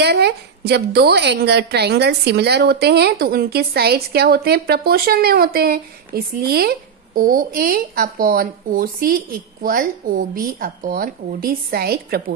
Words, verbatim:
है, जब दो एंगल ट्राइंगल सिमिलर होते हैं तो उनके साइड्स क्या होते हैं, प्रोपोर्शन में होते हैं। इसलिए ओ ए अपॉन ओ सी equal O B upon O D, side proportion.